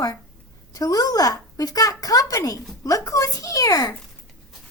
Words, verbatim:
Tallulah, we've got company. Look who's here.